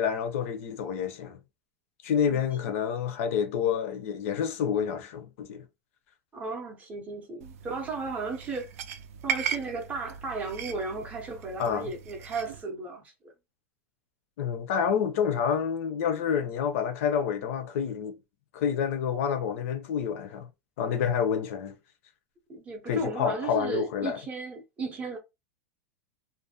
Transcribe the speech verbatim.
然后坐飞机走也行。去那边可能还得多，也也是四五个小时，我估计。哦，行行行，主要上回好像去，上回去那个大大洋路，然后开车回来，啊、也也开了四个多小时。嗯，大洋路正常，要是你要把它开到尾的话，可以，你可以在那个瓦纳堡那边住一晚上，然后那边还有温泉，也不是，我们好像就是一天一天的。